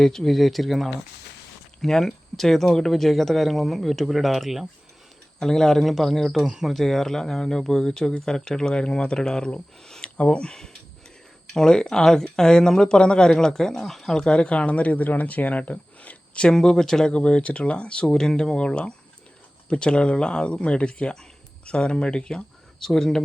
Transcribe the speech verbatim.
വിജയിച്ചിരിക്കുന്നതാണ്. ഞാൻ ചെയ്ത് നോക്കിയിട്ട് വിജയിക്കാത്ത കാര്യങ്ങളൊന്നും യൂട്യൂബിൽ ഇടാറില്ല, അല്ലെങ്കിൽ ആരെങ്കിലും പറഞ്ഞു കേട്ടോ ഒന്നും ചെയ്യാറില്ല. ഞാൻ ഉപയോഗിച്ച് നോക്കി കറക്റ്റായിട്ടുള്ള കാര്യങ്ങൾ മാത്രമേ ഇടാറുള്ളൂ. അപ്പോൾ നമ്മൾ നമ്മൾ പറയുന്ന കാര്യങ്ങളൊക്കെ ആൾക്കാർ കാണുന്ന രീതിയിൽ വേണം ചെയ്യാനായിട്ട്. ചെമ്പ് പിച്ചളയൊക്കെ ഉപയോഗിച്ചിട്ടുള്ള സൂര്യൻ്റെ മുകളിലുള്ള പിച്ചളകളുള്ള അത് മേടിക്കുക, സാധനം മേടിക്കുക. സൂര്യൻ്റെ